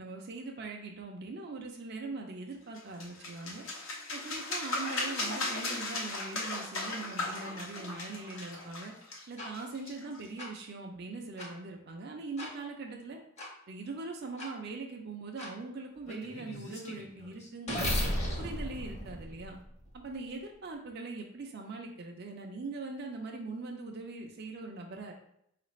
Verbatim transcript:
நம்ம செய்து பழகிட்டோம் அப்படின்னா, ஒரு சில நேரம் அதை எதிர்பார்க்க ஆரம்பிச்சுருவாங்க. குறிப்பா ஆண்களும் வந்து பெண்கள் தான் இந்த வேலைகள செய்யணும் அப்படிங்கிற மாரி ஒரு மனநிலையில இருப்பாங்க. இல்ல தான் செஞ்சது தான் பெரிய விஷயம் அப்படின்னு சிலர் வந்து இருப்பாங்க. ஆனா இந்த காலகட்டத்தில இருவரும் சமமா வேலைக்கு போம்போது, அவங்களுக்கும் வெளியில அந்த உடல் உழைப்பு இருக்குங்கிற புரிதலே இருக்காது இல்லையா? அப்ப அந்த எதிர்பார்ப்புகள எப்படி சமாளிக்கிறது? ஏன்னா நீங்க வந்து அந்த மாரி முன் வந்து உதவி செய்ற ஒரு நபரா